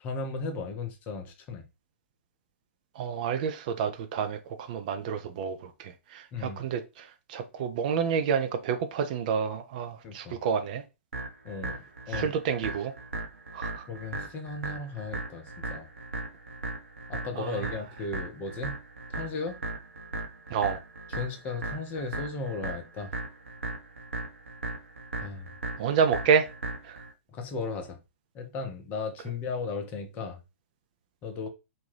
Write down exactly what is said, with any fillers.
다음에 한번 해봐. 이건 진짜 난 추천해. 어, 알겠어. 나도 다음에 꼭 한번 만들어서 먹어볼게. 야, 음, 근데 자꾸 먹는 얘기하니까 배고파진다. 아, 죽을 그러니까. 것 같네. 어, 어, 술도 땡기고. 그러게 스테이크 한잔 하러 가야겠다, 진짜. 아까 너가 아, 얘기한 그 뭐지? 탕수육? 어, 중국집 가서 탕수육에 소주 먹으러 가야겠다. 아, 혼자 먹게? 같이 먹으러 가자. 일단 나 준비하고 나올 테니까 너도